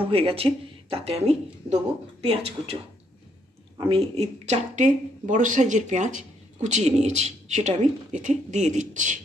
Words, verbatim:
হয়ে গেছে, তাতে আমি দেবো পেঁয়াজ কুচো। আমি এই চারটে বড় সাইজের পেঁয়াজ কুচিয়ে নিয়েছি, সেটা আমি এতে দিয়ে দিচ্ছি।